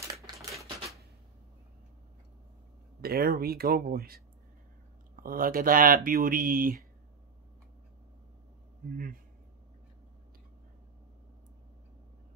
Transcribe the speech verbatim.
There we go, boys. Look at that beauty. Mm-hmm.